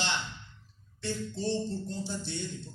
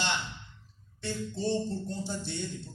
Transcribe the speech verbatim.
ter cor por conta dele.